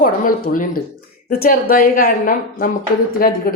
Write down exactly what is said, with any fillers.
കുടം വെളുത്തുള്ളി ഉണ്ട്. ഇത് ചെറുതായി കാരണം നമുക്കിത് ഇത്തിരി അധികം